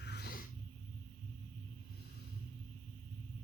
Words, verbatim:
(no speech)